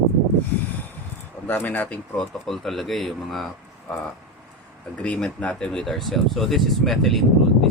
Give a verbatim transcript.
Ang dami nating protocol talaga, yung mga uh, agreement natin with ourselves. So this is methylene blue.